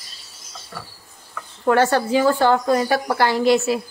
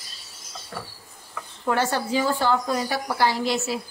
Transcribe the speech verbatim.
थोड़ा सब्जियों को सॉफ्ट होने तक पकाएंगे इसे।